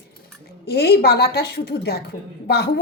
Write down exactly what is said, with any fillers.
এই বালাটা শুধু দেখো, বাহু